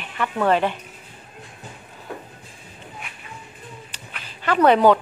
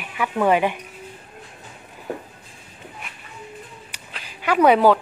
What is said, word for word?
H mười đây. H mười một